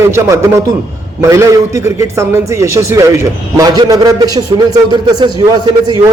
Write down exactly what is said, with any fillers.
यांच्या माध्यमातून महिला युवती क्रिकेट सामन्यांचे यशस्वी आयोजन. माजी नगराध्यक्ष सुनील चौधरी तसेच युवा सेनेचे युवा